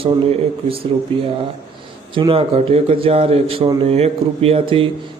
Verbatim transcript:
એકસો ને એકવીસ રૂપિયા। જુનાગઢ एक हज़ार एक सौ ने एक रुपया थी